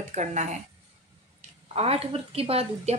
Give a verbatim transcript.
करना है। आठ व्रत के बाद उद्यापन